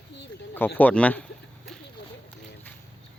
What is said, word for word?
ข้าวโพดไหม